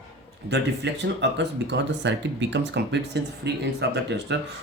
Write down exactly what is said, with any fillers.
The deflection occurs because the circuit becomes complete since free ends of the tester